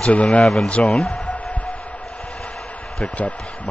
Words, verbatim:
to the Navan zone. Picked up